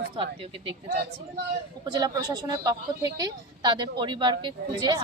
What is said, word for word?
সুস্থ আত্মীয়কে দেখতে যাচ্ছিলেন। উপজেলা প্রশাসনের পক্ষ থেকে তাদের পরিবারকে খুঁজে